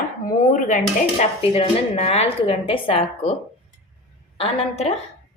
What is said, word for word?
ಮೂರು ಗಂಟೆ ತಪ್ಪಿದ್ರೂ ನಾಲ್ಕು ಗಂಟೆ ಸಾಕು. ಆನಂತರ